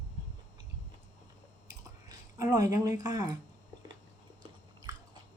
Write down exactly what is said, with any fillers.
อร่อยจังเลยค่ะ